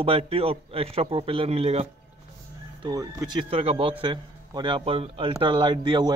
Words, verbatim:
Battery और extra propeller मिलेगा। तो कुछ इस तरह का बॉक्स है और यहाँ पर अल्ट्रा लाइट दिया हुआ है।